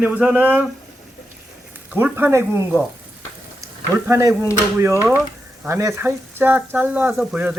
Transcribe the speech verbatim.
우선은 돌판에 구운 거, 돌판에 구운 거고요. 안에 살짝 잘라서 보여드릴게요.